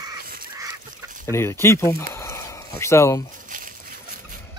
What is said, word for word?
and either keep them or sell them.